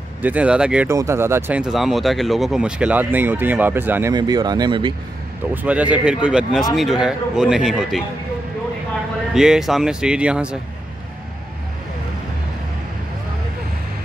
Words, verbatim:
जितने ज़्यादा गेट हों उतना ज़्यादा अच्छा इंतज़ाम होता है कि लोगों को मुश्किलात नहीं होती हैं वापस जाने में भी और आने में भी, तो उस वजह से फिर कोई बदनज़मी जो है वो नहीं होती। ये सामने स्टेज यहाँ से